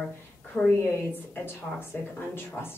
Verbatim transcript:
creates a toxic, untrusting